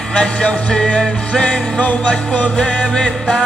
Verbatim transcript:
Lascia o C N C, não vais poder evitar.